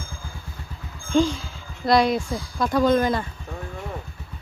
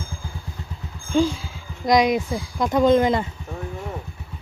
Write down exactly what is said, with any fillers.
রাগে গেছে, কথা বলবে না।